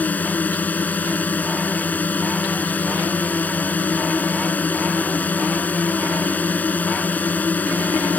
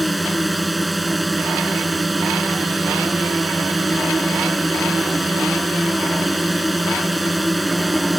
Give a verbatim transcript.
(no speech)